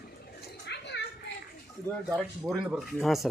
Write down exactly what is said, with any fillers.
ಇದು ಡೈರೆಕ್ಟ್ ಬೋರಿಂದ ಬರುತ್ತೆ. ಹಾಂ ಸರ್.